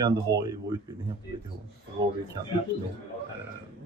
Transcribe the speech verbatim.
Vi ändå har i vår utbildning på B T H vad vi kan uppnå.